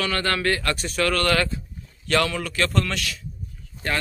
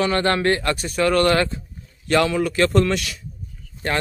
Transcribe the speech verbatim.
Sonradan bir aksesuar olarak yağmurluk yapılmış.